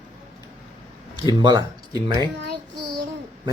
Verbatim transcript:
กินบ่ล่ะกินไหมไม่กิน